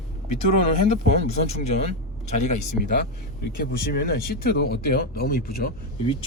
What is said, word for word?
밑으로는 핸드폰 무선 충전 자리가 있습니다. 이렇게 보시면은 시트도 어때요? 너무 이쁘죠? 위쪽